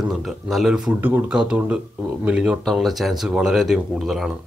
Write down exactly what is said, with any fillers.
നല്ലൊരു food കൊടുക്കാത്തതുകൊണ്ട് മെലിഞ്ഞോട്ടാനുള്ള chance വളരെയധികം കൂടുതലാണ്.